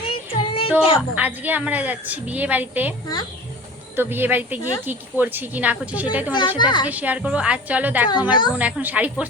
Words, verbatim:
তো আজকে আমরা যাচ্ছি বিয়ে বাড়িতে। তো বিয়ে বাড়িতে গিয়ে কি কি করছি কি না করছি সেটাই তোমাদের সাথে আজকে শেয়ার করবো। আর চলো দেখো আমার বোন এখন শাড়ি পরছে।